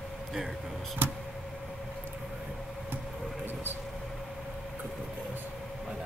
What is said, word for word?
There it goes. Alright. What is this? Cook with gas.